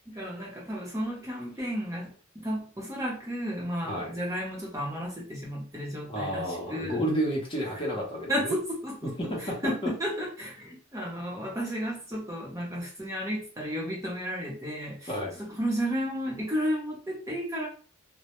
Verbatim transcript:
だからなんか多分そのキャンペーンがたおそらくまあじゃがいもちょっと余らせてしまってる状態らしく、ゴールデンウィーク中に履けなかったわけですね。あの私がちょっとなんか普通に歩いてたら呼び止められて、はい、ちょっとこのじゃがいもいくらでも持ってっていいから